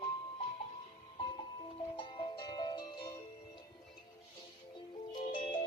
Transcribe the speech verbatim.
(no speech)